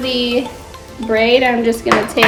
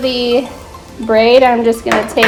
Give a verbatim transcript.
The braid, I'm just gonna take